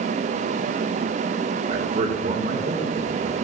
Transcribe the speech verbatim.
I've heard it one of my own.